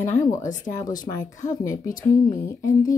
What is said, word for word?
and I will establish my covenant between me and thee.